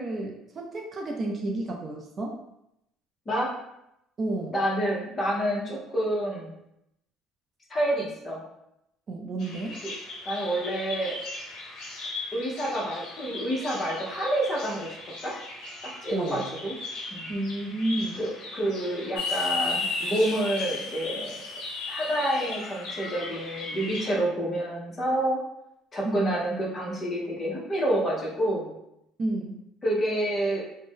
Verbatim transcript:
를 선택하게 된 계기가 뭐였어? 나? 어. 나는 나는 쪼끔 사연이 있어. 어 뭔데? 그 나는 원래 의사가 말 의 의사 말고 한의사가 하고 싶었다? 딱 찍어 어. 가지고. 음. 음. 그 그 약간 몸을 이제 하나의 전체적인 유기체로 보면서 음. 접근하는 그 방식이 되게 흥미로워 가지고 음. 그게